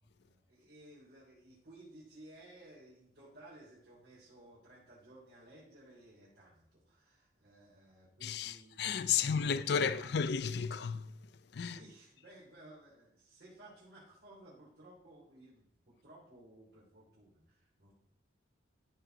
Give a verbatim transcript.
E, i quindici è in totale, se ci ho messo trenta giorni a leggere è tanto. Eh, quindi... Sei un lettore prolifico. Sì, beh, se faccio una cosa purtroppo, purtroppo o per fortuna, no?